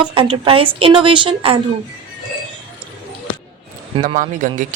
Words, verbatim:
of enterprise, innovation and hope. Namami Gange